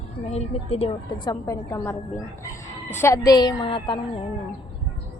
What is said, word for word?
May helmet din daw. Tagsampay nagkamarabin. Siya de, mga tanong niya yun.